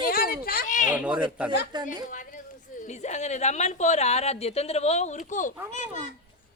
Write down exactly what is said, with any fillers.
నిజంగానే రమ్మని పోరా ఆరాధ్య తొందర ఓ ఉరుకు